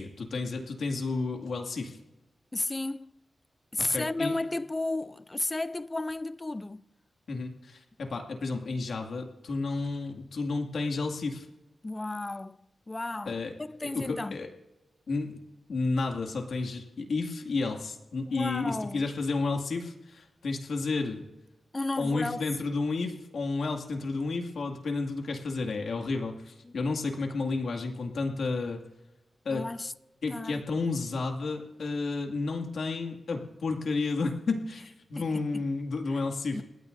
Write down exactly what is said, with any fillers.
Tu tens, tu tens o, o El Cif. Sim. Ok. C mesmo é E, tipo. C é tipo a mãe de tudo. uhum. Epá, por exemplo, em Java, tu não, tu não tens El Cif. Uau! Uau! O que é que Eh, tens o que- então? eh, n- nada, só tens if e else. E, e se tu Uau! quiseres fazer um else if, tens de fazer Um ou novo um if else. dentro de um if, ou um else dentro de um if, ou dependendo do que queres fazer. É, é horrível. Eu não sei como é que uma linguagem com tanta. Lá eh, que, está. que é tão usada, eh, não tem a porcaria de, de um, de, de um else if.